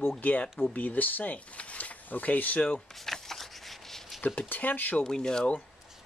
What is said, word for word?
we'll get will be the same. Okay, so the potential we know